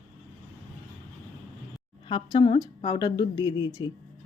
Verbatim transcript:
Half চামচ powder দুধ দিয়ে দিয়েছি।